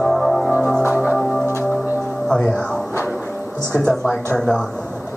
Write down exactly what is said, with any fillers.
Oh yeah, let's get that mic turned on.